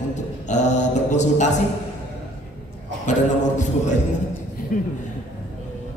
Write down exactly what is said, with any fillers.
untuk uh, berkonsultasi pada nomor dua ini.